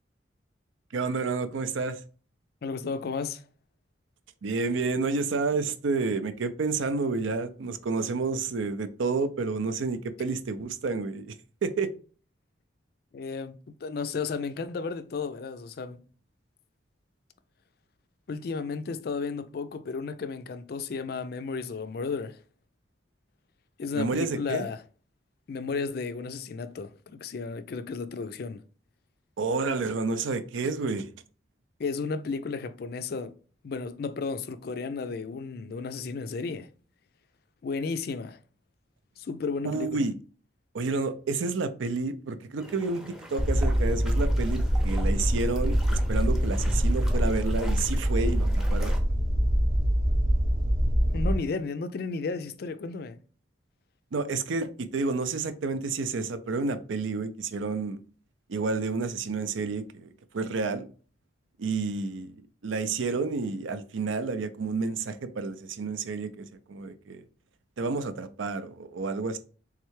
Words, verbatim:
¿Qué onda, hermano? ¿Cómo estás? Hola Gustavo, ¿cómo vas? Bien, bien. Oye, estaba, este, me quedé pensando, güey, ya nos conocemos de, de todo, pero no sé ni qué pelis te gustan, güey. Eh, puta, no sé, o sea, me encanta ver de todo, ¿verdad? O sea, últimamente he estado viendo poco, pero una que me encantó se llama Memories of a Murder. Es una ¿Memorias de qué? película, Memorias de un asesinato, creo que sí, creo que es la traducción. Órale, hermano, ¿esa de qué es, güey? Es una película japonesa, bueno, no, perdón, surcoreana de un, de un asesino en serie. Buenísima, súper buena película. Uy, oye, hermano, esa es la peli, porque creo que vi un TikTok acerca de eso. Es la peli que la hicieron esperando que el asesino fuera a verla y sí fue y lo atraparon. No, ni idea, no tenía ni idea de esa historia, cuéntame. No, es que, y te digo, no sé exactamente si es esa, pero hay una peli, güey, que hicieron igual de un asesino en serie que, que fue real. Y la hicieron y al final había como un mensaje para el asesino en serie que decía como de que te vamos a atrapar o, o algo así.